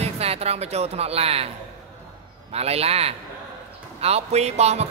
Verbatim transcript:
xe trong bây giờ thọ là bà lại là áo pi bò mà